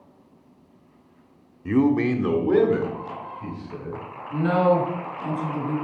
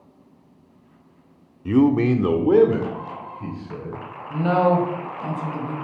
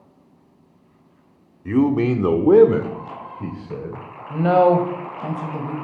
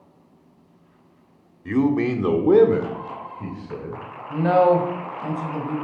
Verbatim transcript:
You mean the women, he said. No, answered the bee.